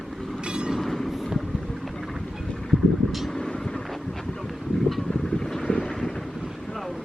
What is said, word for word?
(no speech)